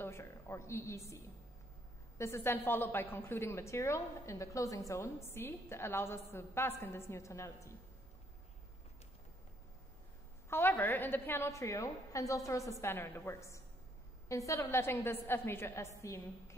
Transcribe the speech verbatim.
closure, or E E C. This is then followed by concluding material in the closing zone, C, that allows us to bask in this new tonality. However, in the piano trio, Hensel throws a spanner in the works. Instead of letting this F major S theme